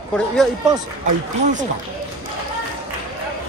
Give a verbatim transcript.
これいや一般っす。あ、一般っすか。